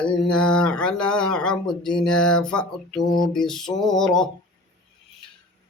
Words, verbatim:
على عبدنا فأتوا بصورة